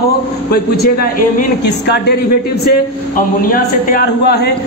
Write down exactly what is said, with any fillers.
कोई पूछेगा एमीन किसका डेरिवेटिव से? अमोनिया से तैयार हुआ है।